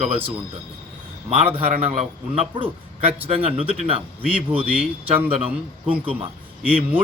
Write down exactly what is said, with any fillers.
ఇవ్వవలసి ఉంటుంది. మానధారణలో ఉన్నప్పుడు ఖచ్చితంగా నుదుటిన విభూది, చందనం, కుంకుమ ఈ మూడు